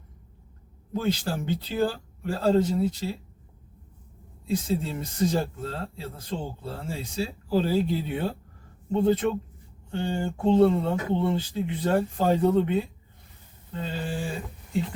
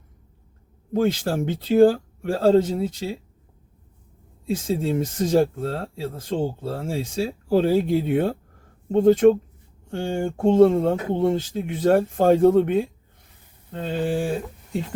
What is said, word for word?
bu işlem bitiyor ve aracın içi istediğimiz sıcaklığa ya da soğukluğa neyse oraya geliyor. Bu da çok e, kullanılan, kullanışlı, güzel, faydalı bir e, iklim